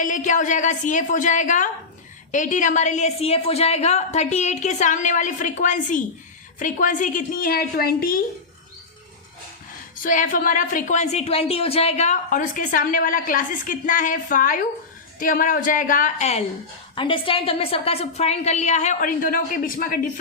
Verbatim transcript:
लिए क्या हो जाएगा, सी एफ हो जाएगा, एटीन हमारे लिए सी एफ हो जाएगा। थर्टी एट के सामने वाली फ्रीक्वेंसी, फ्रीक्वेंसी कितनी है, ट्वेंटी, सो एफ हमारा फ्रीक्वेंसी ट्वेंटी हो जाएगा, और उसके सामने वाला क्लासेस कितना है, फाइव, तो ये हमारा हो जाएगा एल। अंडरस्टैंड, तो हमने सबका सब फाइंड कर लिया है, और इन दोनों के बीच में का